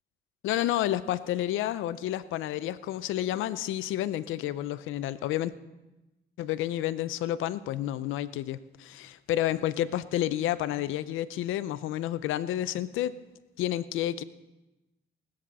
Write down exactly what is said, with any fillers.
No, no, no, en las pastelerías o aquí las panaderías, como se le llaman, sí, sí venden queque por lo general. Obviamente, si es pequeño y venden solo pan, pues no, no hay queque. Pero en cualquier pastelería, panadería aquí de Chile, más o menos grande, decente, tienen queque.